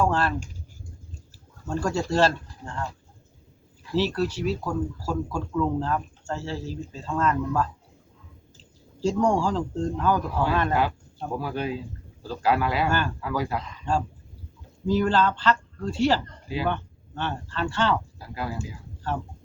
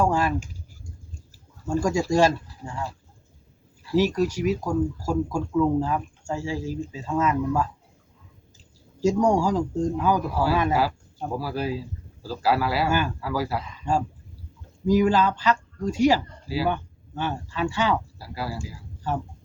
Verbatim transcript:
เข้างานมันก็จะเตือนนะครับนี่คือชีวิตคนคนคนกรุงนะครับใช้ใช้ชีวิตไปทำงานมันบ่เจ็ดโมงเขาต้องตื่นเขาจะเข้างานแล้วผมก็เคยประสบการณ์มาแล้วทำบริษัทครับมีเวลาพักคือเที่ยงเห็นป่ะทานข้าวทานข้าวอย่างเดียวครับ